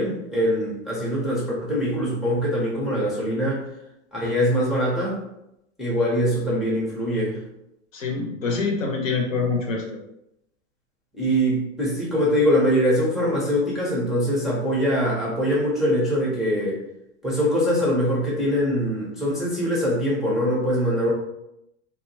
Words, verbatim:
en, haciendo transporte en vehículos, supongo que también como la gasolina allá es más barata, igual y eso también influye. Sí, pues sí, también tiene que ver mucho esto. Y pues sí, como te digo, la mayoría son farmacéuticas, entonces apoya, apoya mucho el hecho de que pues son cosas a lo mejor que tienen, son sensibles al tiempo, ¿no? No puedes mandar